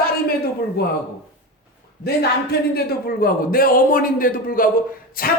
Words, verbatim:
딸임에도 불구하고 내 남편인데도 불구하고 내 어머니인데도 불구하고 자꾸